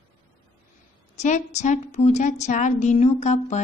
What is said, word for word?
चैत छठ पूजा चार दिनों का पर्व